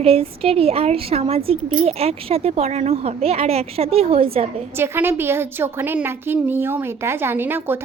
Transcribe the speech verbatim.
Registry আর সামাজিক বিয়ে একসাথে পড়ানো হবে আর একসাথেই হয়ে যাবে। যেখানে বিয়ে হচ্ছে ওখানে নাকি নিয়ম, এটা জানি না কোথায়